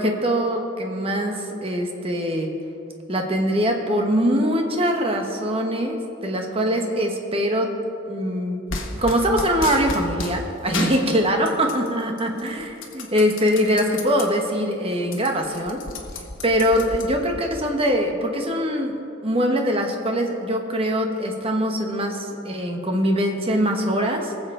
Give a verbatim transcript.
objeto que más este, la tendría por muchas razones, de las cuales espero, mmm, como estamos en un horario familiar, ahí claro, este, y de las que puedo decir en grabación, pero yo creo que son de, porque son muebles de las cuales yo creo estamos más en convivencia en más horas,